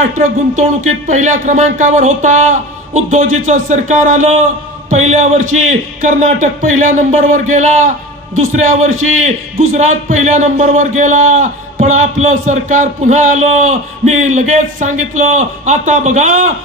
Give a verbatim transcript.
राष्ट्र गुंतवणुकीत पहिल्या क्रमांकावर होता. उद्धवजीचं सरकार आलं, पहिल्या वर्षी कर्नाटक पहिल्या नंबरवर गेला, दुसऱ्या वर्षी गुजरात पहिल्या नंबरवर गेला. पण आपलं सरकार पुन्हा आलं. मी लगेच सांगितलं, आता बघा